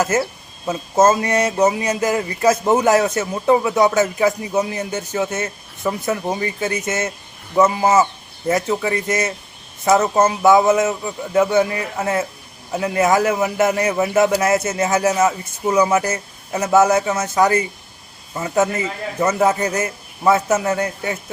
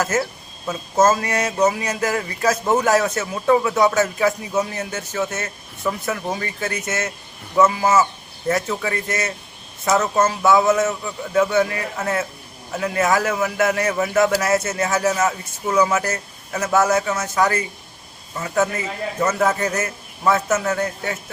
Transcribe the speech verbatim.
છે પણ કોમની ગામની અંદર વિકાસ બહુ લાવ્યો છે, મોટો બધો આપણા વિકાસની ગામની અંદર થયો છે. સમસન ભૂમિ કરી છે, ગામમાં વેચું કરી છે, સારું કામ બાવલ ડબ અને અને અને નેહાલય વંડાને વંડા બનાવ્યા છે નેહાલયના સ્કૂલો માટે, અને બાળકોમાં સારી ભણતરની ધ્યાન રાખે છે. માસ્તરને ટેસ્ટ